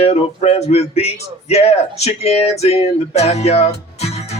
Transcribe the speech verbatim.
Little friends with beaks, yeah, chickens in the backyard.